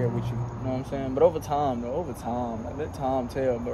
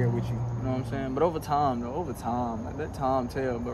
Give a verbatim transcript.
with you. You know what I'm saying? But over time, though, over time, like, let time tell, bro.